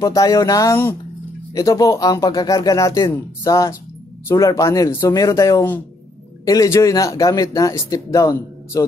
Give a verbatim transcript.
po tayo ng, ito po ang pagkakarga natin sa solar panel. So meron tayong L E Joy na gamit na step down. So